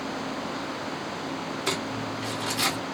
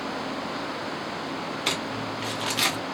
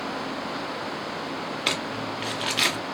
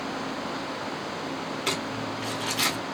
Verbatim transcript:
(no speech)